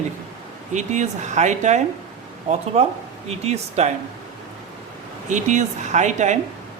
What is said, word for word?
It is high time অথবা it is time. It is high time